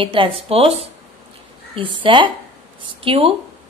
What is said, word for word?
A transpose is a skew